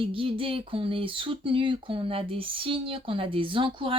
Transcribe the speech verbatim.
guidé, qu'on est soutenu, qu'on a des signes, qu'on a des encouragements.